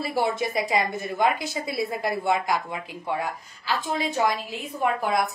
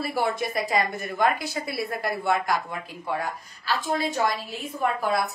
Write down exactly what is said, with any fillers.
Gorgeous একটা embroidery ওয়ার্কের সাথে লেজার কারি ওয়ার্ক কাট ওয়ার্কিং করা, আঁচলে জয়েনিং লেস ওয়ার্ক করা আছে।